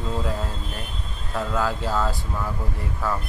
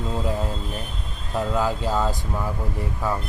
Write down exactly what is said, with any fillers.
नूर ऐन ने थर्रा के आसमां को देखा।